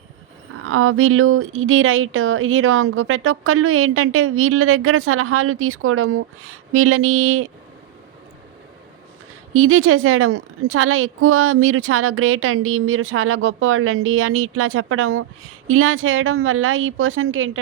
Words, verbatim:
ఆహ్, వీళ్ళు ఇది రైట్, ఇది రాంగ్ ప్రతి ఒక్కళ్ళు ఏంటంటే వీళ్ళ దగ్గర సలహాలు తీసుకోవడము, వీళ్ళని ఇది చేసేయడం. చాలా ఎక్కువ మీరు చాలా గ్రేట్ అండి, మీరు చాలా గొప్పవాళ్ళండి అని ఇట్లా చెప్పడము. ఇలా చేయడం వల్ల ఈ పర్సన్‌కి ఏంటంటే